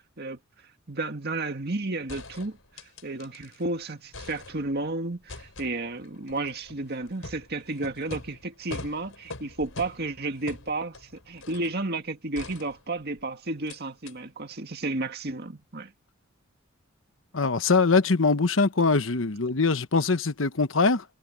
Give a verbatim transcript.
Euh, dans, dans la vie, il y a de tout. Et donc, il faut satisfaire tout le monde. Et euh, moi, je suis dans, dans cette catégorie-là. Donc, effectivement, il faut pas que je dépasse. Les gens de ma catégorie ne doivent pas dépasser deux centimètres, quoi. C'est- Ça, c'est le maximum. Ouais. Alors ça, là, tu m'embouches un coin. Je, je dois dire, je pensais que c'était le contraire.